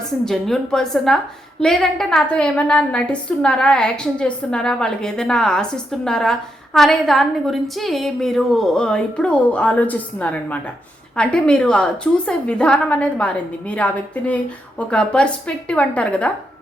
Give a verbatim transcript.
Person genuine పర్సనా, లేదంటే నాతో ఏమైనా నటిస్తున్నారా, యాక్షన్ చేస్తున్నారా, వాళ్ళకి ఏదైనా ఆశిస్తున్నారా అనే దాని గురించి మీరు ఇప్పుడు ఆలోచిస్తున్నారనమాట. అంటే మీరు చూసే విధానం అనేది మారింది. మీరు ఆ వ్యక్తిని ఒక పర్స్పెక్టివ్ అంటారు కదా,